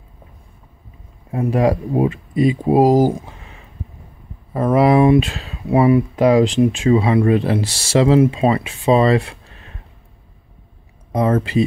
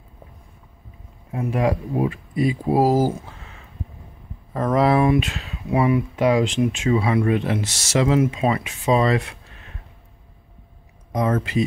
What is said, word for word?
and that would equal around one thousand two hundred seven point five R P